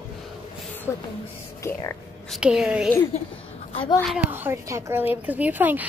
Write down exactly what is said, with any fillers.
flipping scary. Scary. I about had a heart attack earlier because we were playing